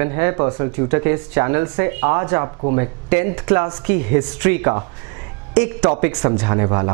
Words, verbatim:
है personal tutor के इस चैनल से। आज आपको मैं टेंथ क्लास की हिस्ट्री का एक टॉपिक समझाने वाला